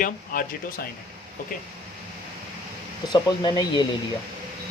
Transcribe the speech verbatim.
हम R G to sign है। Okay, तो सपोज मैंने ये ले लिया,